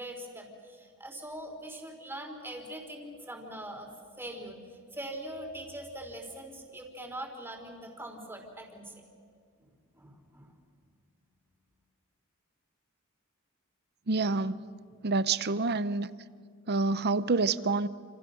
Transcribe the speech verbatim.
encourage them. Uh, so we should learn everything from the failure. Failure teaches the lessons you cannot learn in the comfort, I can say. Yeah, that's true. And uh, how to respond